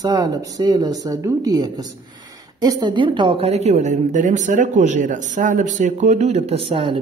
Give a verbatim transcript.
سالب سێ لەسەر دوو دی ئێکس. ئێستا دێم تاواکارێکی وەرەگرم دەرێم سەرە کۆژێرە سالب سێ کۆ دوو دەبتە سالب